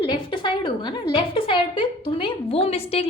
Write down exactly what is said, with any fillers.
left side होगा ना, left side पे तुम्हें वो मिस्टेक